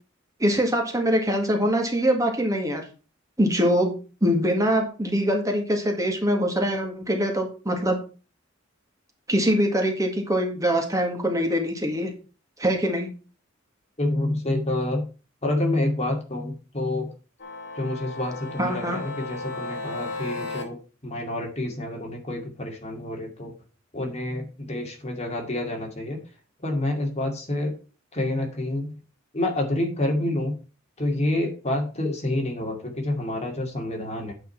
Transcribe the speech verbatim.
इस हिसाब से मेरे ख्याल से होना चाहिए, बाकी नहीं यार। जो बिना लीगल तरीके से देश में घुस रहे हैं उनके लिए तो मतलब किसी भी तरीके की कोई व्यवस्था है उनको नहीं देनी चाहिए, है कि नहीं? बिल्कुल सही कहा यार। और अगर मैं एक बात कहूँ तो जो मुझे इस बात से तुम्हें हाँ लग रहा है ना हाँ। कि जैसे तुमने कहा कि जो माइनॉरिटीज़ हैं अगर उन्हें कोई भी परेशानी हो रही है तो उन्हें देश में जगह दिया जाना चाहिए। पर मैं इस बात से कहीं न कहीं मैं एग्री कर भी लूँ तो ये बात सही नहीं होगा, क्योंकि जो हमारा जो संविधान है